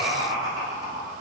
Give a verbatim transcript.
(no speech)